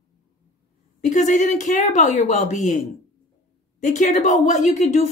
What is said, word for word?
Because they didn't care about your well-being. They cared about what you could do